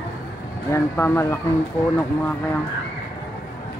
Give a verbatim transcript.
Yan pa, malaking puno mga kayang.